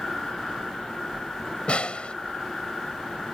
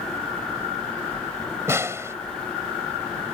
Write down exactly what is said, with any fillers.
(no speech)